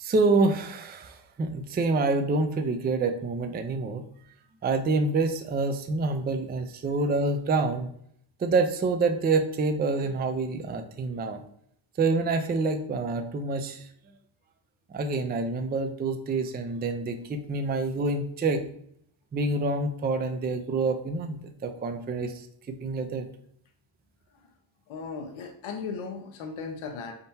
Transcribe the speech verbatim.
So, same, I don't feel regret at moment anymore. Uh, they embrace us, you know, humble and slowed us down. So that so that they have shaped us in how we uh, think now. So even I feel like uh, too much. Again, I remember those days, and then they keep me my ego in check, being wrong thought, and they grow up. You know, the, the confidence keeping like that. Uh, yeah, and you know, sometimes I ran